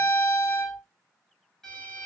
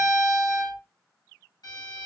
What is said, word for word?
(no speech)